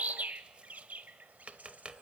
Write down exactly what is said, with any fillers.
(no speech)